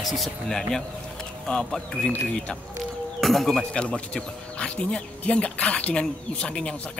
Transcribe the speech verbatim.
Si sebenarnya apa uh, duri-duri hitam. Monggo Mas kalau mau dicoba. Artinya dia nggak kalah dengan musangking yang terkenal.